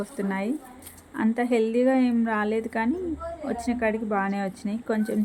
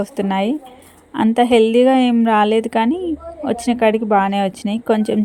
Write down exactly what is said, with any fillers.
వస్తున్నాయి. అంత హెల్దీగా ఏం రాలేదు కానీ వచ్చిన కాడికి బాగానే వచ్చినాయి. కొంచెం